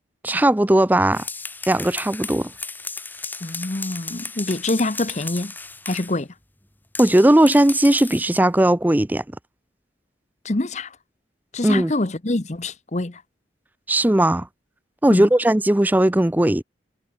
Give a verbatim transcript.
差不多吧，两个差不多。嗯，比芝加哥便宜还是贵呀？我觉得洛杉矶是比芝加哥要贵一点的。真的假的？芝加哥我觉得已经挺贵的。是吗？那我觉得洛杉矶会稍微更贵一点。